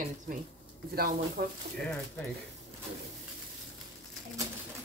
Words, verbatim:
Hand it to me. Is it all in one quote? Yeah, I think.